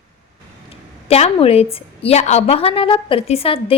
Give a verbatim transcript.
त्यामुळेच या आवाहनाला प्रतिसाद देत